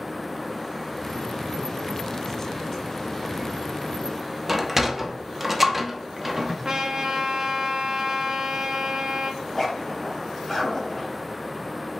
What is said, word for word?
(no speech)